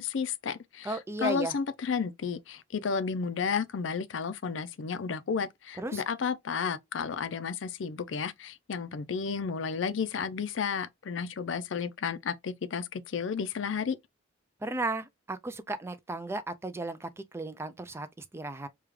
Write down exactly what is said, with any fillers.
konsisten. Oh iya Kalau ya. sempat terhenti, itu lebih mudah kembali kalau fondasinya udah kuat. Terus? Nggak apa-apa kalau ada masa sibuk ya. Yang penting mulai lagi saat bisa. Pernah coba selipkan aktivitas kecil di sela hari? Pernah, aku suka naik tangga atau jalan kaki keliling kantor saat istirahat.